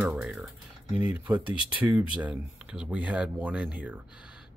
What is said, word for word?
generator. You need to put these tubes in because we had one in here.